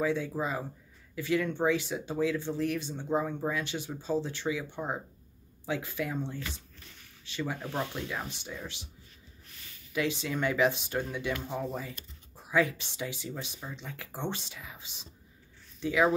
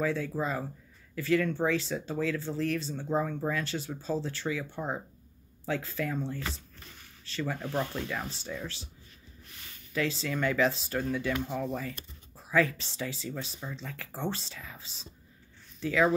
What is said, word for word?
the way they grow. If you didn't brace it, the weight of the leaves and the growing branches would pull the tree apart, like families. She went abruptly downstairs. Stacy and Maybeth stood in the dim hallway. Cripes, Stacy whispered, like a ghost house. The air was